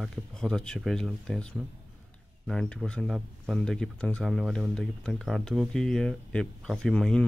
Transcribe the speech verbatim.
आके बहुत अच्छे पेज लगते हैं इसमें। नाइन्टी परसेंट आप बंदे की पतंग, सामने वाले बंदे की पतंग काट दो, क्योंकि ये काफ़ी महीन